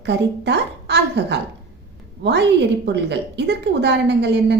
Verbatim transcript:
கரித்தார், alcohol. வாயு எரிபொருள்கள் இதற்கு உதாரணங்கள் என்ன?